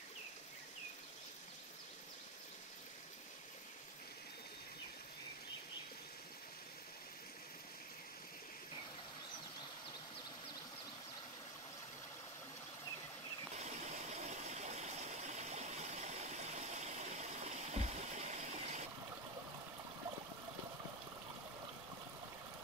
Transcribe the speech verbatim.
(no speech)